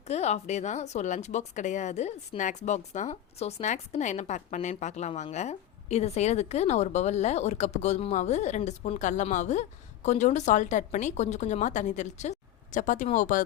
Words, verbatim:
Of டே தான். So lunch box கிடையாது, snacks box தான். ஸோ ஸ்நாக்ஸ்க்கு நான் என்ன பேக் பண்ணேன்னு பார்க்கலாம் வாங்க. இதை செய்கிறதுக்கு நான் ஒரு பவுலில் ஒரு கப்பு கோதுமை மாவு, ரெண்டு ஸ்பூன் கடல மாவு, கொஞ்சோண்டு சால்ட் ஆட் பண்ணி கொஞ்சம் கொஞ்சமாக தண்ணி தெளித்து சப்பாத்தி மாவு